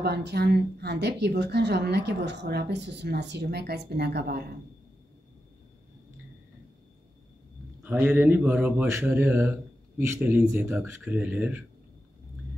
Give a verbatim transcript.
Բանթյան հանդեպ եւ որքան ժամանակ է որ խորապես ուսումնասիրում եք այս բնագավառը։ Հայերենի բառաբաշարը միշտ էլ ինձ հետաքրքրել էր